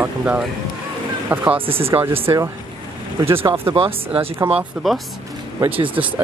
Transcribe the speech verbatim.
Welcome darling. Of course this is gorgeous too. We just got off the bus, and as you come off the bus, which is just